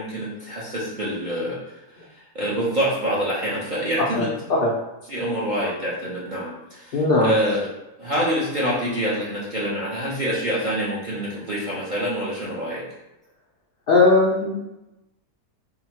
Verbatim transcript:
يمكن تحسّسك بال آآ بالضعف بعض الأحيان، صحيح، فيعتمد صحيح. في أمور وايد تعتمد نعم. نعم. آآ هذه الاستراتيجيات اللي إحنا تكلّمنا عنها، هل في أشياء ثانية ممكن إنك تضيفها مثلًا والّا شنو رأيك؟ آمم